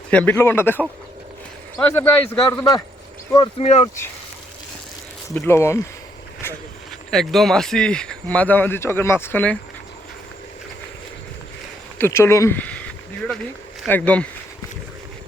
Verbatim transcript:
হ্যাঁ বিটলো বনটা দেখাও। আচ্ছা গাইস গার্দবা করছ মি আউট বিটলো বন একদম আসি মাঝামাঝি চকের মাঝখানে। তো চলুন একদম